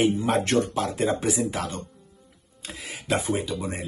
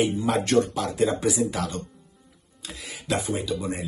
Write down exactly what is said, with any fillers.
in maggior parte rappresentato dal fumetto Bonelli.